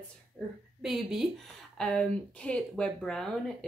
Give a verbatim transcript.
It's her baby. Um, Kate Webb Brown